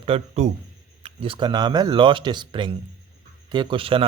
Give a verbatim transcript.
chapter two जिसका नाम है लॉस्ट स्प्रिंग के क्वेश्चन